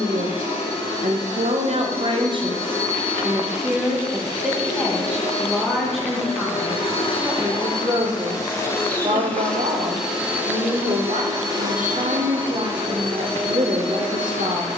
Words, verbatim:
and thrown-out branches, and appeared a thick hedge, large and high, covered with roses, while above all, grew the white and shining blossoms that glittered like the stars.